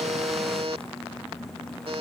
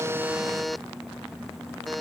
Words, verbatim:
(no speech)